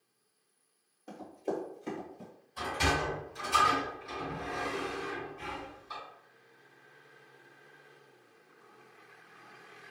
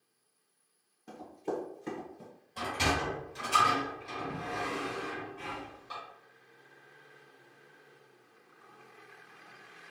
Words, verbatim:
(no speech)